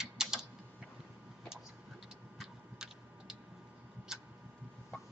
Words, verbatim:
(no speech)